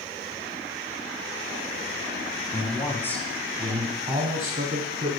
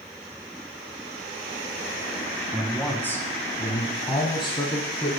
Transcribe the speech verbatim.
And once, when almost started to